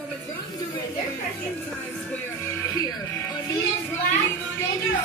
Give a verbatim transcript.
They're freaking Times Square here on New York.